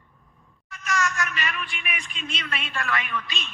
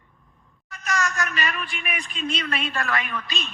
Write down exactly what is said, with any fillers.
अगर नेहरू जी ने इसकी नींव नहीं डलवाई होती